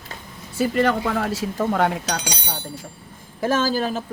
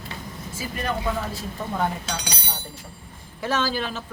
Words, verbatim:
Simple lang kung paano alisin to. Marami nagtatanong sa atin ito. Kailangan nyo lang na